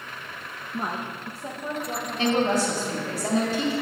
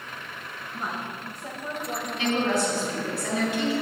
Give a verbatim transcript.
Mike, except for what enabled us to experience, and their teeth